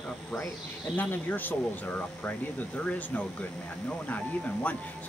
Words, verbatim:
upright, and none of your souls are upright either. There is no good man, no, not even one.